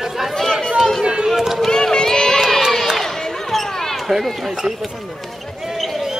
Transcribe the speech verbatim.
Pega o trem aí, passando.